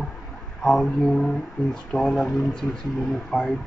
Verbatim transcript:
How you install a WinCC Unified